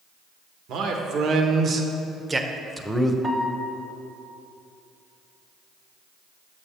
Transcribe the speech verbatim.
My friends, get through